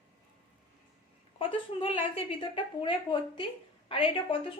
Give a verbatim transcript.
কত সুন্দর লাগছে, ভিতরটা পুরে ভর্তি। আর এটা কত